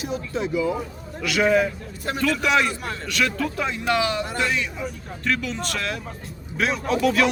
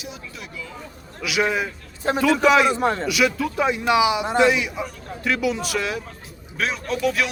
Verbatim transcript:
tego, że tutaj, że tutaj na tej trybunce był obowiązek